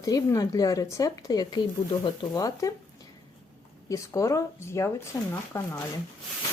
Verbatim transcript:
Потрібно для рецепту, який буду готувати і скоро з'явиться на каналі.